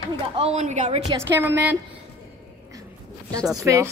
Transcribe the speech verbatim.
We got Owen, we got Richie as cameraman. That's his face.